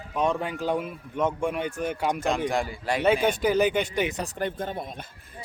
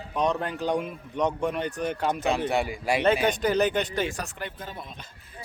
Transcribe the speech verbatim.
Power bank लावून blog बनवायचं काम चालू आहे. लय कष्ट आहे लय कष्ट आहे. सबस्क्राईब करा भावाला.